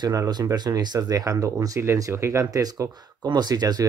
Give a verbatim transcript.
a los inversionistas, dejando un silencio gigantesco como si ya se